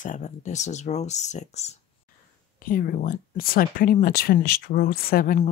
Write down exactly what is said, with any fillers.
seven. This is row six. Okay, everyone. So I pretty much finished row seven.